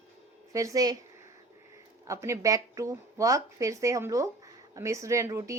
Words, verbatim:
फिर से अपने बैक टू वर्क, फिर से हम लोग मिक्स्ड ग्रेन रोटी